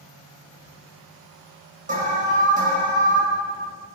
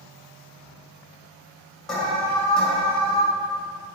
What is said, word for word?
(no speech)